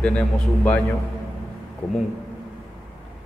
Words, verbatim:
tenemos un baño común.